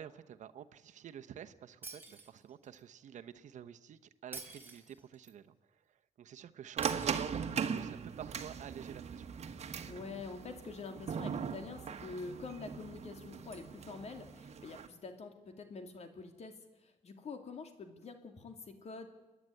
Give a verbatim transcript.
Et en fait, elle va amplifier le stress parce qu'en fait, bah, forcément, tu associes la maîtrise linguistique à la crédibilité professionnelle, hein. Donc c'est sûr que changer de langue, ça peut parfois alléger la pression. Ouais, en fait, ce que j'ai l'impression avec l'italien, c'est que comme la communication pro, elle est plus formelle, il y a plus d'attentes, peut-être même sur la politesse. Du coup, euh, comment je peux bien comprendre ces codes